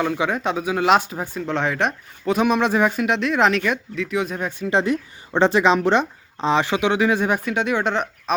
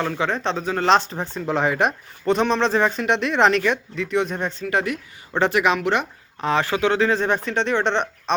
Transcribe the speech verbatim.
পালন করে তাদের জন্য লাস্ট ভ্যাকসিন বলা হয় এটা। প্রথম আমরা যে ভ্যাকসিনটা দিই রানীক্ষেত, দ্বিতীয় যে ভ্যাকসিনটা দিই ওটা হচ্ছে গাম্বুরা, আর সতেরো দিনে যে ভ্যাকসিনটা দিই ওটার